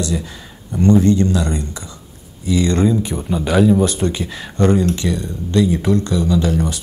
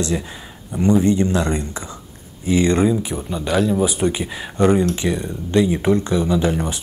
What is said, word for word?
мы видим на рынках. И рынки, вот на Дальнем Востоке рынки, да и не только на Дальнем Востоке,